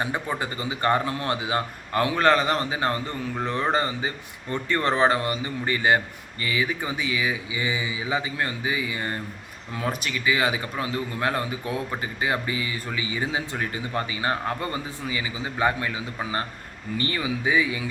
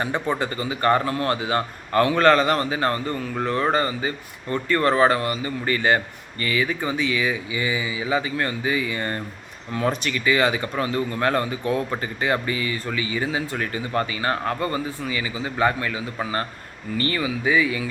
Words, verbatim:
சண்டை போட்டதுக்கு வந்து காரணமும் அதுதான். அவங்களால தான் வந்து நான் வந்து உங்களோட வந்து ஒட்டி உறவாட வந்து முடியல. எதுக்கு வந்து எல்லாத்துக்குமே வந்து முறைச்சிக்கிட்டு அதுக்கப்புறம் வந்து உங்கள் மேலே வந்து கோவப்பட்டுக்கிட்டு அப்படி சொல்லி இருந்தேன்னு சொல்லிட்டு வந்து பார்த்தீங்கன்னா அவள் வந்து எனக்கு வந்து பிளாக்மெயில் வந்து பண்ணா. நீ வந்து எங்க